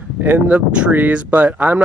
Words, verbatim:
in the trees, but I'm not